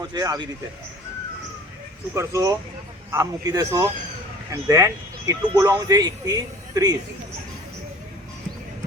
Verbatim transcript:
છે આવી રીતે શું કરશો, આમ મૂકી દેશો એન્ડ ધેન કેટલું બોલવાનું છે એક થી ત્રીસ.